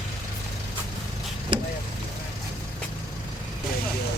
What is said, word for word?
เดียว